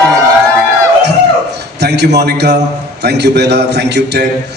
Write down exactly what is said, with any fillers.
Thank you, Monica. Thank you, Bella. Thank you, Ted.